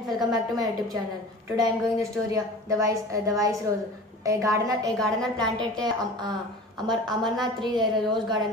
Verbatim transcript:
Welcome back to my YouTube channel. Today I am going the story of the wise uh, the wise rose. A gardener a gardener planted a um, uh, Amar Amarnath tree, a rose garden.